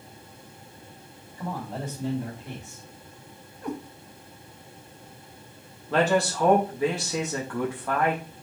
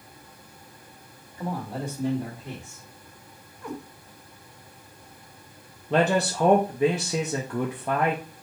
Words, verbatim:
Come on, let us mend our pace. Let us hope this is a good fight